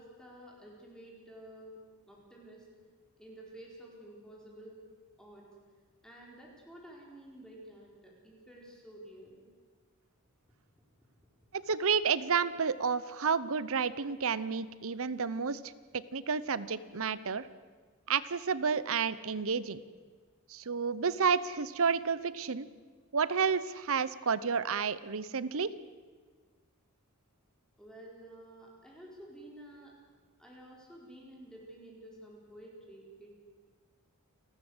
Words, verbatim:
the ultimate uh, optimist in the face of impossible odds. And that's what I mean by character. It felt so real. It's a great example of how good writing can make even the most technical subject matter accessible and engaging. So, besides historical fiction, what else has caught your eye recently? Well, uh, I also been uh, I also been in dipping into some poetry. It